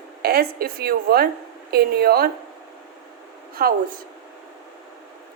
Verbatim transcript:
as if you were in your house.